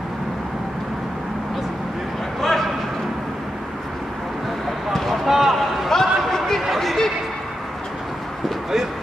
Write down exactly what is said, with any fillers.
Hayır.